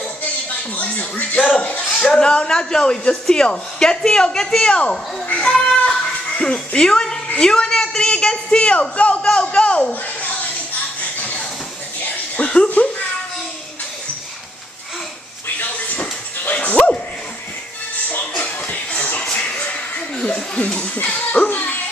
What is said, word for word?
Get him. Get him. No, not Joey, just Teal. Get Teal, get Teal. You and you and Anthony against Teal. Go, go, go. Woo!